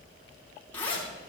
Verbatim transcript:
(no speech)